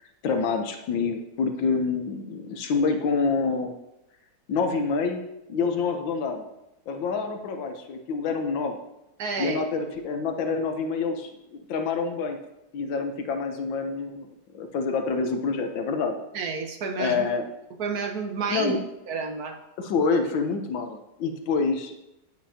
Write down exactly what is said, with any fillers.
tramados comigo, porque hum, chumbei com nove e meio e eles não arredondaram. Arredondaram para baixo, aquilo deram-me nove. E a nota era, a nota era nove e meio, eles tramaram-me bem. Quiseram-me ficar mais um ano a fazer outra vez o projeto, é verdade. É, isso foi mesmo, é... foi mesmo demais, caramba. Foi, foi muito mal. E depois,